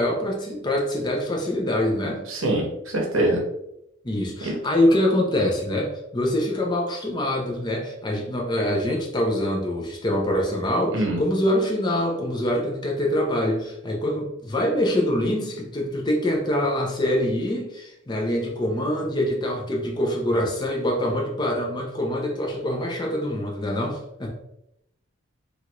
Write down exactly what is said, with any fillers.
maior praticidade e facilidade, né? Sim, com certeza. Isso. Aí o que acontece, né? Você fica mal acostumado, né? A gente a gente está usando o sistema operacional Hum. como usuário final, como usuário que quer ter trabalho. Aí quando vai mexer no Linux, que tu, tu tem que entrar lá na C L I, na linha de comando, e editar um arquivo de configuração e botar um monte de parâmetro, um monte de comando, e tu acha a coisa mais chata do mundo, não é não?